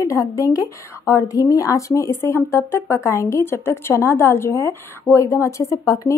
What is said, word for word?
ढक देंगे और धीमी आंच में इसे हम तब तक पकाएंगे जब तक चना दाल जो है वो एकदम अच्छे से पक नहीं